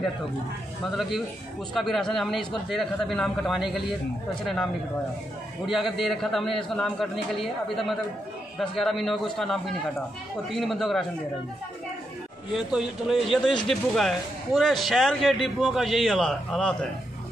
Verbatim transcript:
Death होगी, मतलब कि उसका भी राशन हमने इसको दे रखा था अभी नाम कटवाने के लिए, तो इसने नाम नहीं कटवाया। गुड़िया का दे रखा था हमने इसको नाम कटने के लिए, अभी तक मतलब दस ग्यारह महीने हो गए उसका नाम भी नहीं कटा, वो तीन बंदों का राशन दे रहा है। ये तो चलो ये तो इस डिपो का है, पूरे शहर के डिपों का यही हालात है।